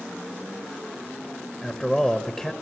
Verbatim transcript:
After all, the cat